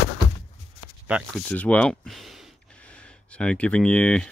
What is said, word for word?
backwards as well, so giving you